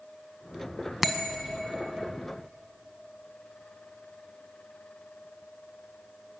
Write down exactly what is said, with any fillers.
(no speech)